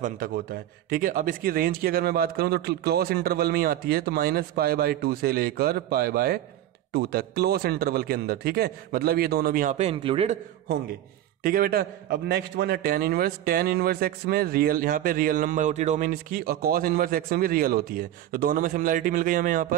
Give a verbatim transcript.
One तक होता है, ठीक है। अब इसकी रेंज की अगर मैं बात करूं तो क्लोज इंटरवल में ही आती है, तो माइनस पाई बाय टू से लेकर पाई बाय टू तक क्लोज इंटरवल के अंदर, ठीक है। मतलब ये दोनों भी यहाँ पे इंक्लूडेड होंगे, ठीक है बेटा। अब नेक्स्ट वन है tan inverse. Tan inverse x में रियल, यहाँ पे रियल नंबर होती है डोमेन इसकी, और कॉस इनवर्स एक्स में भी रियल होती है, तो दोनों में सिमिलरिटी मिल गई हमें यहाँ पर।